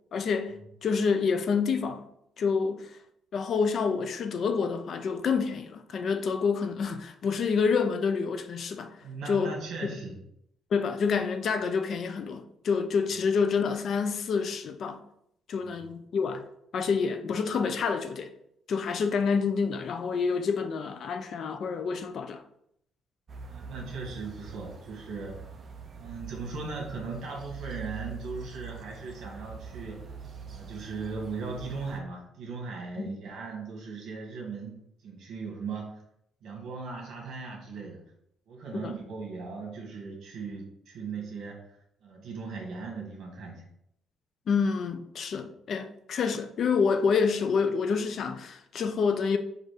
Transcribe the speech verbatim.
而且就是也分地方，就然后像我去德国的话就更便宜了，感觉德国可能不是一个热门的旅游城市吧，就那那确实。对吧？就感觉价格就便宜很多，就就其实就真的三四十磅就能一晚，而且也不是特别差的酒店，就还是干干净净的，然后也有基本的安全啊或者卫生保障。那确实不错，就是，嗯，怎么说呢？可能大部分人都是还是想要去，呃，就是围绕地中海嘛，地中海沿岸都是这些热门景区，有什么阳光啊、沙滩呀、之类的。我可能以是的，后也要就是去去那些呃地中海沿岸的地方看一下。嗯，是，哎，确实，因为我我也是，我我就是想之后等有